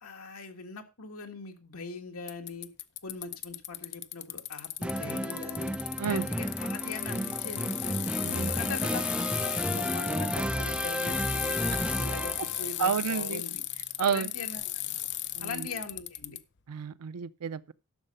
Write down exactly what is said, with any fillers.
అయి విన్నప్పుడు గాని మీకు భయం గాని, కొన్ని మంచి మంచి పాటలు చెప్పినప్పుడు ఆత్మధైర్యం గాని, ఆ! కొద్దిగా నాకేమైనా అనిపించేది. ఎందుకంటే అసల అవునండి. బాగుంది. అవును. ఇలాంటియేనా అలాంటియేమన్నా ఉన్నాయండి? ఆ! ఆవిడ చెప్పేదప్పుడు